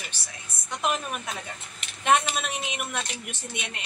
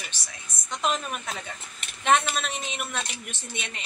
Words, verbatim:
exercise. Totoo naman talaga. Lahat naman ng iniinom natin juice, hindi yan